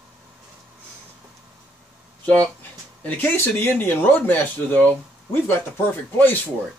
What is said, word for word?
So, in the case of the Indian Roadmaster, though, we've got the perfect place for it.